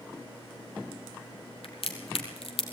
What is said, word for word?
(no speech)